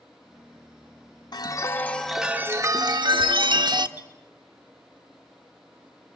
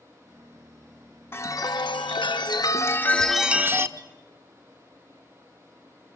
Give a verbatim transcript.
(no speech)